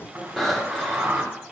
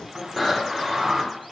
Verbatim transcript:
(no speech)